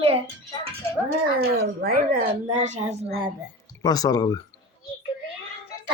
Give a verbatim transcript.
Bayramda şaşladı. Bas arkalı.